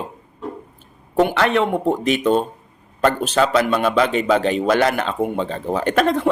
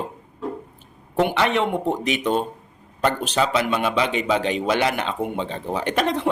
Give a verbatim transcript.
Kung ayaw mo po dito, pag-usapan mga bagay-bagay, wala na akong magagawa. Eh talagang